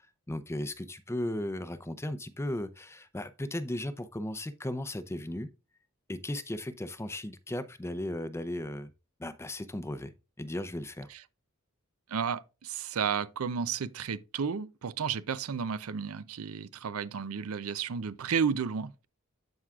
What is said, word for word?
Donc, heu, est-ce que tu peux raconter un petit peu, heu, bah, peut-être déjà pour commencer, comment ça t'est venu? Et qu'est-ce qui a fait que tu as franchi le cap d'aller, heu d'aller, heu, bah, passer ton brevet et dire: «Je vais le faire»? Ah, ça a commencé très tôt. Pourtant, j'ai personne dans ma famille, hein, qui travaille dans le milieu de l'aviation de près ou de loin.